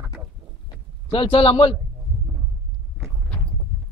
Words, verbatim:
चल चल अमोल.